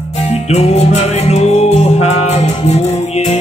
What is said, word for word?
You don't really know how to go yet.